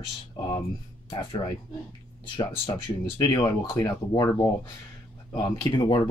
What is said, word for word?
Um, after I stop shooting this video, I will clean out the water bowl, um, keeping the water bowl